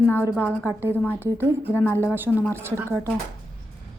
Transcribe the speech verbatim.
ആ ഒരു ഭാഗം കട്ട് ചെയ്ത് മാറ്റിയിട്ട് ഇതിനെ നല്ല വശം ഒന്ന് മറിച്ചെടുക്കുക കേട്ടോ.